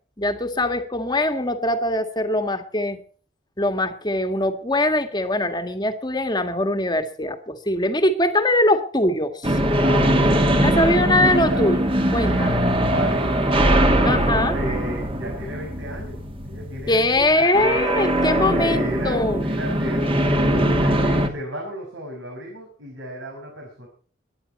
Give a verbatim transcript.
Ya tú sabes cómo es, uno trata de hacer lo más que, lo más que uno puede y que, bueno, la niña estudie en la mejor universidad posible. Miri, cuéntame de los tuyos. ¿No has sabido nada de lo tuyo? Cuéntame. Ajá. Ya tiene veinte años. ¿Qué? ¿En qué momento? Cerramos los ojos y lo abrimos y ya era una persona.